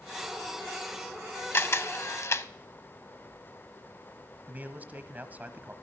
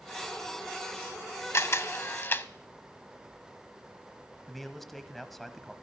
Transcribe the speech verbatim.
The meal is taken outside the car.